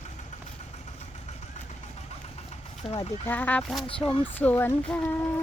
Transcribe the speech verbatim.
สวัสดีค่ะพาชมสวนค่ะ